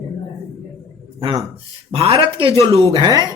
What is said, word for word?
हाँ, भारत के जो लोग हैं